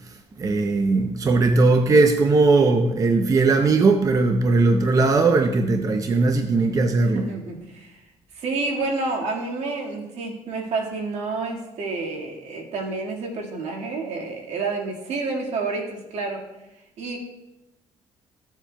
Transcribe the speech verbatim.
Eh, sobre todo que es como el fiel amigo, pero por el otro lado, el que te traiciona si tiene que hacerlo. Sí, bueno, a mí me, sí, me fascinó este, eh, también ese personaje, eh, era de mis, sí, de mis favoritos, claro. Y